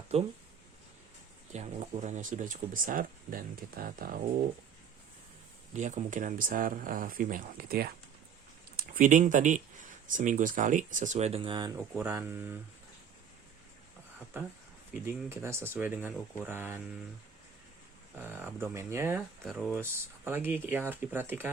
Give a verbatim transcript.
atom yang ukurannya sudah cukup besar dan kita tahu dia kemungkinan besar uh, female gitu ya. Feeding tadi seminggu sekali sesuai dengan ukuran apa? Feeding kita sesuai dengan ukuran uh, abdomennya. Terus apalagi yang harus diperhatikan?